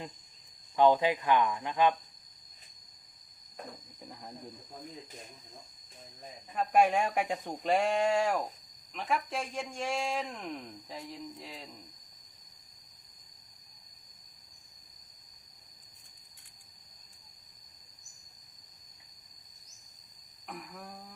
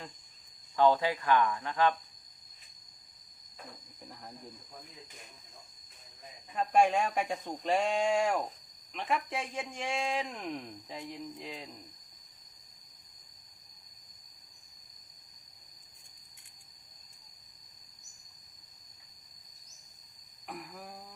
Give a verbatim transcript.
เผาไทยขานะครับเป็นอาหารเย็นนะครับใกล้แล้วใกล้จะสุกแล้วนะครับใจเย็นเย็นใจเย็นเย็น